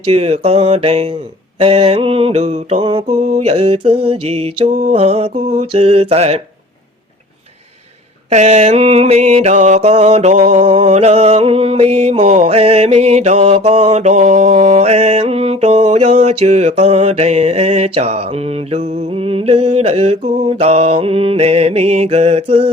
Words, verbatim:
chưa có đèn anh đủ cho cô ở thứ gì chú họ cô chưa tại anh mi đò có đồ nắng mi mồ em mi đò có đồ anh trôi gió chưa có đèn chẳng lung lư đợi cô đòn nè mi gờ